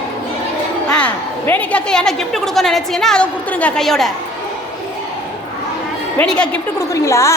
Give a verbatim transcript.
ஆ வேணிக்காக்கு என்ன கிஃப்ட் கொடுக்கணும்னு நினச்சிங்கன்னா அதை கொடுத்துருங்க கையோட. வேணிக்கா கிஃப்ட் கொடுக்குறீங்களா?